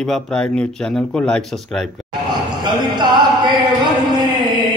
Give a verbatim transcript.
Pride news channel को like subscribe करें। कविता के वन में